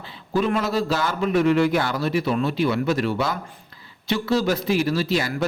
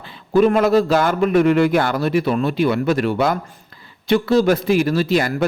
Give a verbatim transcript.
കുരുമുളക് ഗാർബിൾഡ് ഒരു കിലോയ്ക്ക് അറുന്നൂറ്റി തൊണ്ണൂറ്റി ഒൻപത് രൂപ. ചുക്ക് ബെസ്റ്റ് ഇരുന്നൂറ്റി അൻപത്